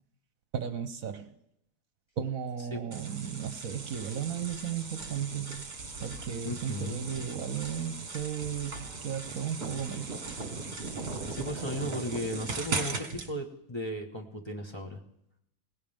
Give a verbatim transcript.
para pensar. Sí, Como, no sé, es que igual es una decisión importante, porque siento ujú. yo que igual puede quedar todo un poco mal. Sí, por eso mismo, porque no sé cómo qué tipo de, de compu tienes ahora.